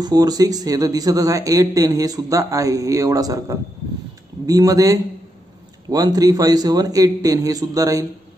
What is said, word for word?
Four six हे तर दिसतच आहे, एट टेन हे सुद्धा आहे, हे एवढा सर्कल. बी मध्ये one three five seven eight ten हे सुद्धा राहील.